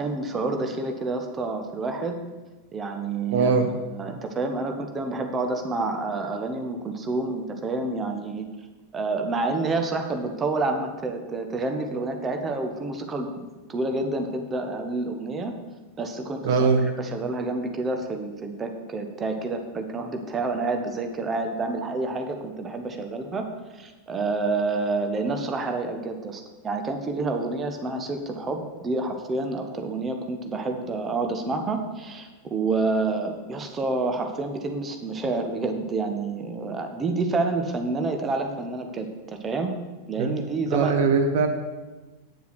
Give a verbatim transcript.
فاهم الشعور ده كده كده يا اسطى في الواحد يعني. اه. آه، انت فاهم انا كنت دايما بحب اقعد اسمع آه، اغاني ام كلثوم، انت فاهم يعني. آه، مع ان هي بصراحه كانت بتطول عما ت- ت- تغني في الاغنيه بتاعتها، وفي موسيقى طويله جدا بتبدا قبل الاغنيه. بس كنت بصراحه بحب اه. اشغلها جنبي كده في ال- في الباك بتاعي كده، في الباك جراوند بتاعي، وانا قاعد بذاكر قاعد بعمل اي حاجه كنت بحب اشغلها. آه لانها الصراحه رايقه بجد يا اسطى. يعني كان في ليها اغنيه اسمها سيره الحب، دي حرفيا اكتر اغنيه كنت بحب اقعد اسمعها. ويا اسطى حرفيا بتلمس المشاعر بجد يعني. دي دي فعلا فنانه يتقال عليها فنانه بجد، انت فاهم، لان دي زي اه، ما هي فعلا.